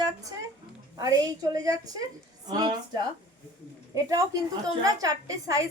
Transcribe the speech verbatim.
যাচ্ছে আর এই চলে যাচ্ছে স্লিভসটা। এটাও কিন্তু তোমরা চারটে সাইজ